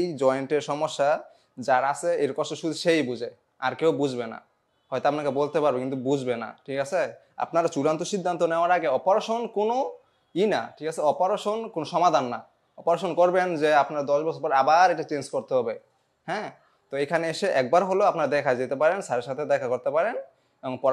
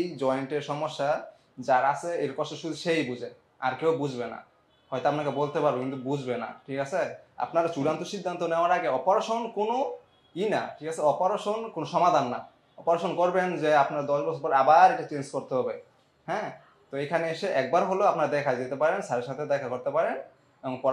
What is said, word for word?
জয়েন্টের সমস্যা যার আছে এর কষ্ট শুধু সেই বুঝে, আর কেউ বুঝবে না। হয়তো আপনাকে বলতে পারবে কিন্তু বুঝবে না, ঠিক আছে? আপনারা চূড়ান্ত সিদ্ধান্ত নেওয়ার আগে অপারেশন কোনো ই না, ঠিক আছে? অপারেশন কোনো সমাধান না। অপারেশন করবেন যে আপনার দশ বছর পর আবার এটা চেঞ্জ করতে হবে, হ্যাঁ? তো এখানে এসে একবার হলেও আপনারা দেখা যেতে পারেন, স্যারের সাথে দেখা করতে পারেন এবং